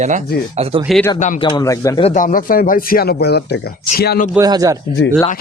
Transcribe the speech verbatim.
আচ্ছা, তো এটার দাম কেমন রাখবেন? এটার দাম রাখছি আমি ভাই ছিয়ানব্বই হাজার টাকা। ছিয়ানব্বই হাজার লাখ